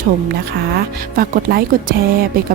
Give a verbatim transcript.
ชมนะคะฝากกดไลค์กดแชร์เป็น